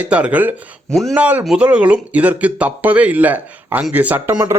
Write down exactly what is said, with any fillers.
அழைத்தார்கள். முன்னாள் முதல்வர்களும் இதற்கு தப்பவே இல்லை. அங்கு சட்டமன்ற